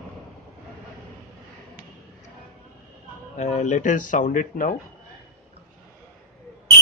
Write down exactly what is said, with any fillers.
Uh, let us sound it now.